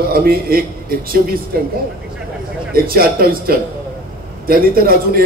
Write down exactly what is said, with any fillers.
आम्ही एक एकशे वीस टन का एकशे अठ्ठावीस टन त्यांनी तर अजून